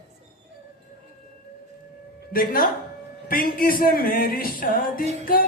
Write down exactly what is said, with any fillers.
देखना, पिंकी से मेरी शादी कर